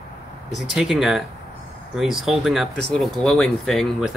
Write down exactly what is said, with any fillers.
Is he taking a... He's holding up this little glowing thing with